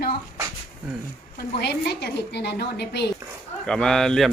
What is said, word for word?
เนาะเพิ่นบ่เห็นนะเจ้าเฮ็ดนั่นน่ะโน่นได้ปีก็มาเลี่ยม